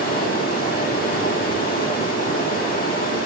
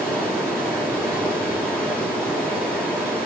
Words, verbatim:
(no speech)